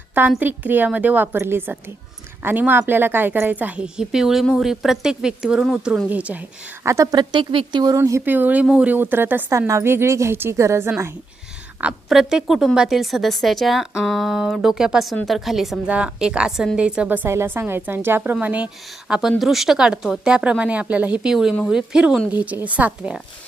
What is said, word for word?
तांत्रिक क्रियामध्ये वापरली जाते। आणि मग आपल्याला काय करायचं आहे, ही पिवळी मोहरी प्रत्येक व्यक्तीवरून उतरून घ्यायची आहे। आता प्रत्येक व्यक्तीवरून ही पिवळी मोहरी उतरत असताना वेगळी घ्यायची गरज नाही। प्रत्येक कुटुंबातील सदस्याच्या डोक्यापासून तर खाली समजा एक आसन द्यायचं, बसायला सांगायचं, आणि ज्याप्रमाणे आपण दृष्ट काढतो त्याप्रमाणे आपल्याला ही पिवळी मोहरी फिरवून घ्यायची सात वेळा।